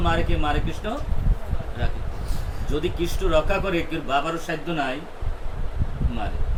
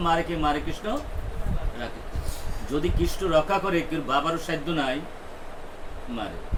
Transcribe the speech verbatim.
মারেকে মারে কৃষ্ণ রাখে। যদি কৃষ্ণ রক্ষা করে কেউ বাবারও সাধ্য নাই মারে।